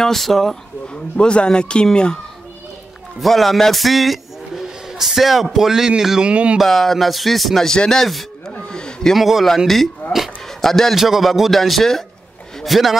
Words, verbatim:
Voilà, merci. Sœur Pauline Lumumba na Suisse, na Genève. Yomro Landi. Adèle Choko Bagou Danger. Viens